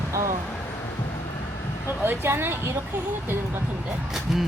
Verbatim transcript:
어. 그럼 어제는 이렇게 해도 되는 것 같은데? 음.